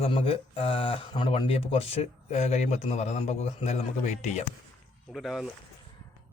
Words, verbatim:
നമുക്ക് നമ്മുടെ വണ്ടി അപ്പോൾ കുറച്ച് കഴിയുമ്പോൾ എത്തുന്ന പറയാം. നമുക്ക് എന്തായാലും നമുക്ക് വെയിറ്റ് ചെയ്യാം.